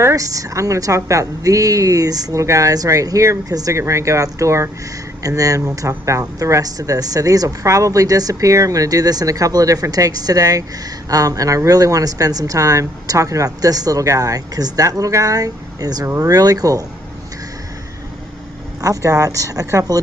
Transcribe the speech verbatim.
First, I'm going to talk about these little guys right here because they're getting ready to go out the door, and then we'll talk about the rest of this. So these will probably disappear. I'm going to do this in a couple of different takes today, um, and I really want to spend some time talking about this little guy because that little guy is really cool. I've got a couple of